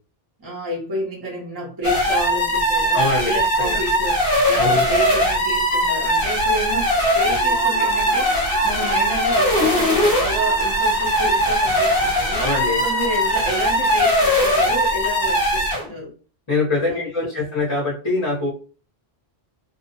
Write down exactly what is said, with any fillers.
ఆ! అయిపోయింది. ఇంక నేను నాకు బ్రేక్ కావాలనిపిస్తది. ఆహ్, అవునండి. పిల్లలు ఖచ్చితంగా. కాఫీసు లేకపోతే అవును. బ్రేక్ ఏమైనా తీసుకుంటారు. అంటే ఇప్పుడేమో బ్రేక్ తీసుకుంటే ఏంటంటే మన మైండ్ అనేది రిఫ్రెష్ బాగా ఇంకొంచెం చురుగ్గా పనిచేస్తుంటది. అవునండి. సో, మీరు ఎలా ఎలాంటి బ్రేక్ తీసుకుంటారు? ఎలా వర్క్ చేసుకుంటారు? నేను ప్రెజెంట్ కాఫీ ఇంట్లో నుంచి కోసం? చేస్తున్నా కాబట్టి నాకు